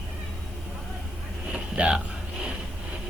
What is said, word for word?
Da.